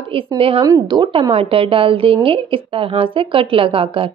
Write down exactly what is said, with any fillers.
अब इसमें हम दो टमाटर डाल देंगे इस तरह से कट लगाकर।